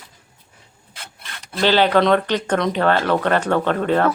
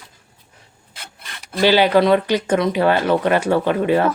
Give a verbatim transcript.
Bell आयकॉनवर click करून ठेवा. लवकरात लवकर व्हिडिओ